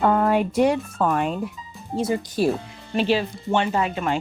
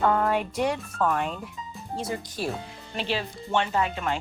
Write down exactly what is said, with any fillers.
I did find, these are cute. I'm gonna give one bag to my